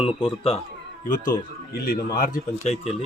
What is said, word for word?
ಕೋರುತ್ತಾ ಇವತ್ತು ಇಲ್ಲಿ ನಮ್ಮ ಆರ್ ಜಿ ಪಂಚಾಯಿತಿಯಲ್ಲಿ